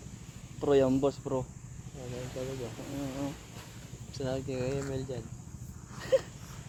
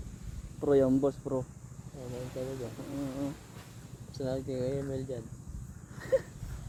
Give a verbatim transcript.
Pro yung boss, pro. Ano talaga? Oo. Sa akin kay M L dyan.